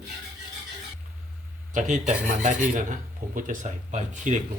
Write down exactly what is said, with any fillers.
กะทิแตกมันได้ที่แล้วนะผมก็จะใส่ใบขี้เหล็กลง